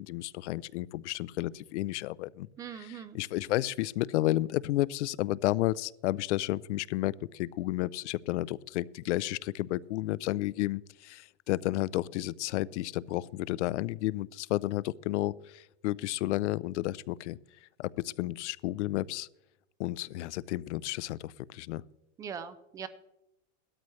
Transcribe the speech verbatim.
Die müssen doch eigentlich irgendwo bestimmt relativ ähnlich arbeiten. Mhm. Ich wei ich weiß nicht, wie es mittlerweile mit Apple Maps ist, aber damals habe ich das schon für mich gemerkt, okay, Google Maps, ich habe dann halt auch direkt die gleiche Strecke bei Google Maps angegeben. Der hat dann halt auch diese Zeit, die ich da brauchen würde, da angegeben und das war dann halt auch genau wirklich so lange und da dachte ich mir: „Okay, ab jetzt benutze ich Google Maps“ und ja, seitdem benutze ich das halt auch wirklich, ne? Ja, ja.